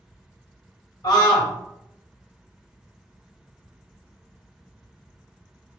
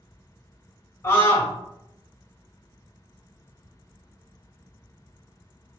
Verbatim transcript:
Ah,